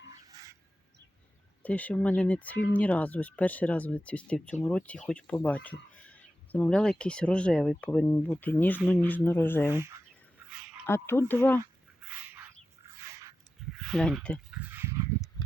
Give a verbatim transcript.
Те, що в мене не цвів ні разу. Ось перший раз буде цвісти в цьому році, хоч побачу. Замовляла якийсь рожевий, повинен бути, ніжно-ніжно-рожевий. А тут два. Гляньте.